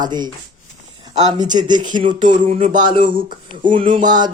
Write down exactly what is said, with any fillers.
আদে আমি যে দেখিনু তরুণ বালক উন্মাদ